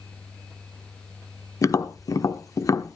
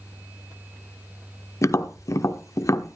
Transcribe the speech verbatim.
(no speech)